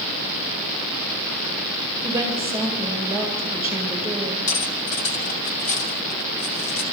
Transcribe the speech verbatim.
He went softly and knocked at the chamber door.